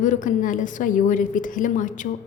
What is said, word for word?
ብሩክና ለሷ የወደፊት ህልማቸው